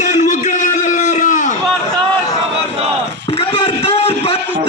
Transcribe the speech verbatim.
ఉగ్రవాదులారా